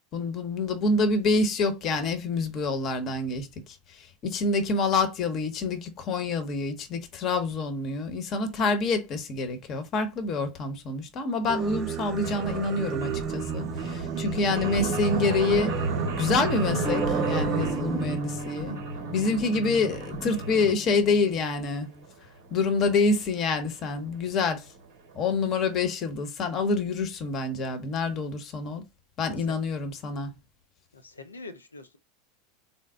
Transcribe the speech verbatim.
Bun- Bunda, bunda bir beis yok yani. Hepimiz bu yollardan geçtik. İçindeki Malatyalıyı, içindeki Konyalıyı, içindeki Trabzonluyu insana terbiye etmesi gerekiyor. Farklı bir ortam sonuçta ama ben uyum sağlayacağına inanıyorum açıkçası. Çünkü yani mesleğin gereği güzel bir meslek yani yazılım mühendisliği. Bizimki gibi tırt bir şey değil yani. Durumda değilsin yani sen. Güzel. On numara beş yıldız. Sen alır yürürsün bence abi. Nerede olursan ol. Ben inanıyorum sana. Ya sen ne düşünüyorsun?